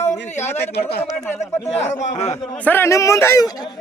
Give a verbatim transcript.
ಸರ ನಿಮ್ಮ ಮುಂದೆ